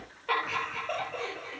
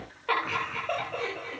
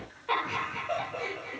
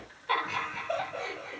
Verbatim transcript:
(no speech)